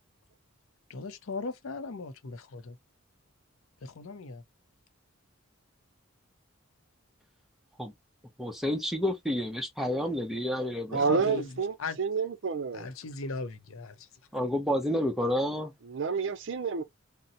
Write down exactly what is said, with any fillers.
داداش تعارف ندارم باهاتون، به خدا به خدا میگم. خب حسین چی گفت دیگه؟ بهش پیام دادی یا امیر ابراهیم؟ آره سین نمیکنه. هر چی زینا بگه هر چیز. آگو بازی نمیکنه؟ نه میگم سین نمی